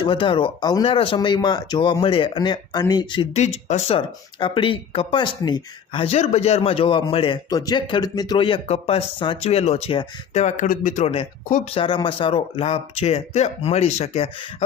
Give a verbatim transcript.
વધારો આવનારા સમયમાં જોવા મળે અને આની સીધી જ અસર આપણી કપાસની હાજર બજારમાં જોવા મળે તો જે ખેડૂત મિત્રોએ કપાસ સાચવેલો છે તેવા ખેડૂત મિત્રોને ખૂબ સારામાં સારો લાભ છે તે મળી શકે।